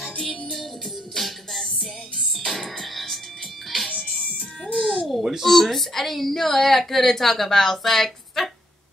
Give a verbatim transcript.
I didn't know we could talk about sex. Ooh, what did she Oops, say? I didn't know I couldn't talk about sex.